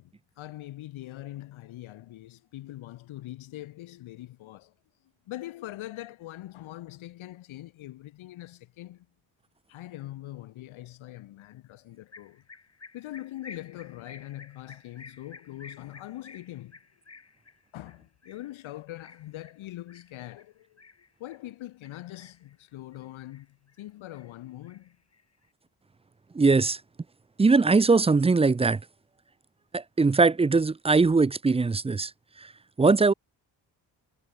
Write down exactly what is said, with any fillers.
Or maybe they are in hurry because people wants to reach their place very fast, but they forget that one small mistake can change everything in a second. I remember one day I saw a man crossing the road without looking the left or right, and a car came so close and almost hit him. Everyone shouted that he looked scared. Why people cannot just slow down and think for a one moment? Yes, even I saw something like that. Uh, In fact, it was I who experienced this. Once I